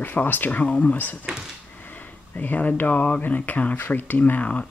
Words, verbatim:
foster home was they had a dog and it kind of freaked him out.